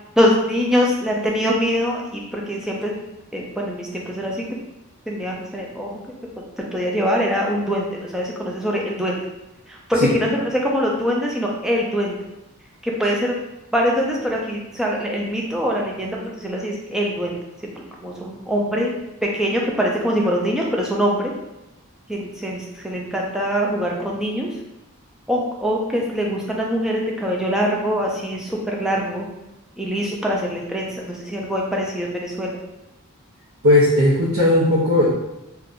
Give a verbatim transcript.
Los niños le han tenido miedo y porque siempre, eh, bueno, en mis tiempos era así, que tendría que tener ojo, que se podía llevar, era un duende, no sabes si conoces sobre el duende. Porque aquí no se Sí, conoce como los duendes, sino el duende, que puede ser varios duendes, pero aquí o sea, el mito o la leyenda, por decirlo así, es el duende, siempre como es un hombre pequeño que parece como si fuera un niño, pero es un hombre que se, se le encanta jugar con niños o, o que le gustan las mujeres de cabello largo, así súper largo y liso para hacerle trenzas. No sé si algo hay parecido en Venezuela. pues he escuchado un poco,